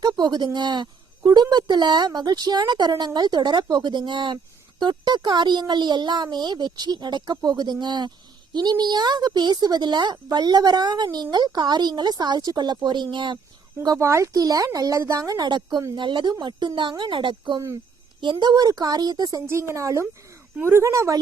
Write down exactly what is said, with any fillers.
இருக்க போகுதுங்க. குடும்பத்துல மகிழ்ச்சியான தருணங்கள் தொடர போகுதுங்க. தொட்ட காரியங்கள் எல்லாமே வெற்றி நடக்க போகுதுங்க. இனிமையாக பேசுவதுல வல்லவராக நீங்கள் காரியங்களை சாதிச்சு கொள்ள போறீங்க. உங்க வாழ்க்கையில நல்லதுதாங்க நடக்கும், நல்லது மட்டும்தாங்க நடக்கும். எந்த ஒரு காரியத்தை செஞ்சீங்கனாலும் முருகனை வழி